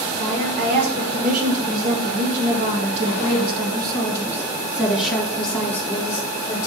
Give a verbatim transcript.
Sire, I ask for permission to present the Legion of Honor to the bravest of your soldiers, said a sharp, precise voice.